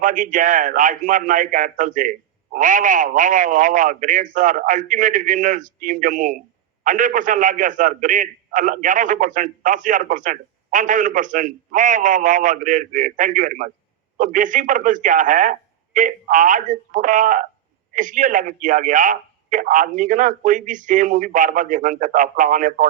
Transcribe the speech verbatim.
की जय। राजकुमार नाइक ऐथल से वाह वाह वाह वाह वाह वाह great sir. Ultimate winners team Jammu hundred percent लग गया सर। ग्रेट ग्यारह सौ परसेंट दस हजार परसेंट वन थाउजेंड परसेंट वाह वाह वाह वाह great great thank you very much. तो बेसिक पर्पज क्या है कि आज थोड़ा इसलिए लग किया गया कि आदमी का ना कोई भी सेम मूवी बार बार देखना चाहता, प्लान है